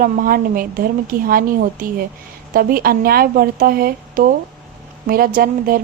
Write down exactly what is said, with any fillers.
ब्रह्मांड में धर्म की हानि होती है, तभी अन्याय बढ़ता है, तो मेरा जन्म धर्म